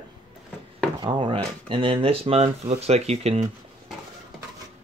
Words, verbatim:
All right, and then this month looks like you can